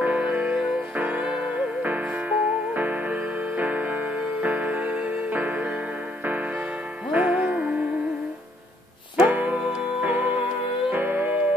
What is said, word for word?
(no speech)